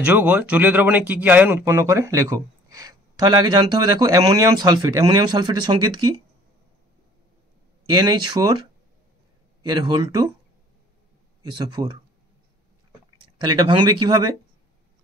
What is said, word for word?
যৌগ জলীয় দ্রবণে কি কি আয়ন উৎপন্ন করে লেখো। তাহলে আগে জানতে হবে, দেখো অ্যামোনিয়াম সালফেট, অ্যামোনিয়াম সালফেটের সংকেত কি এন এইচ ফোর এর whole to S O four. তাহলে এটা ভাঙবে কিভাবে,